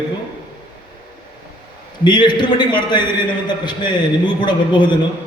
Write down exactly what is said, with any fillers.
ನೀವೆಷ್ಟರ ಮಟ್ಟಿಗೆ ಮಾಡ್ತಾ ಇದ್ದೀರಿ ಅನ್ನುವಂಥ ಪ್ರಶ್ನೆ ನಿಮಗೂ ಕೂಡ ಬರಬಹುದೇನೋ.